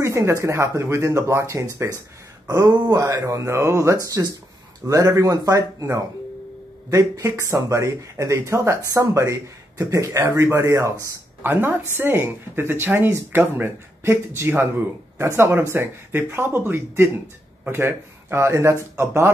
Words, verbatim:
What do you think that's going to happen within the blockchain space? Oh, I don't know. Let's just let everyone fight. No. They pick somebody and they tell that somebody to pick everybody else. I'm not saying that the Chinese government picked Jihan Wu. That's not what I'm saying. They probably didn't, okay? Uh, and that's about